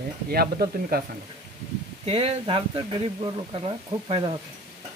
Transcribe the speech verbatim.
याबद्दल तुम्ही काय सांगा? ते झालं तर गरीब लोकांना खूप फायदा होतो.